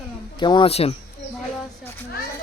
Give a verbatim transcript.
কেমন আছেন? ভালো আছি, আপনি?